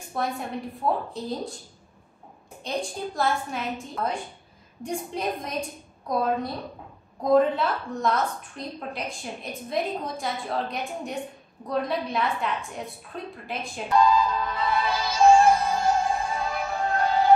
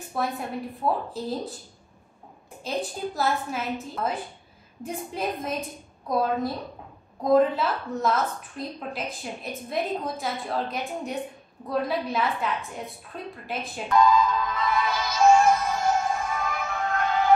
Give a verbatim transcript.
six point seven four inch H D plus ninety display with Corning Gorilla Glass three protection. It's very good that you are getting this Gorilla Glass that is three protection.